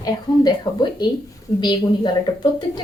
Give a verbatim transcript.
এখন দেখাবো এই বেগুনি কালারটা। প্রত্যেকটা